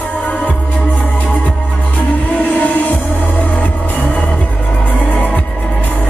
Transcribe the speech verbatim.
(no speech)